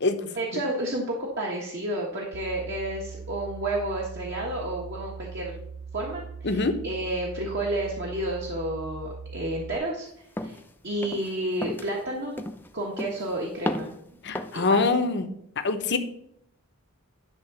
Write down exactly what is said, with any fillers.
Eh, De hecho, es un poco parecido porque es un huevo estrellado o huevo en cualquier forma, Ujú. eh, frijoles molidos o eh, enteros y plátano con queso y crema y pan. Ah, ah, sí,